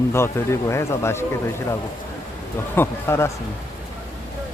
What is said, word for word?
더 드리고 해서 맛있게 드시라고 또 팔았습니다.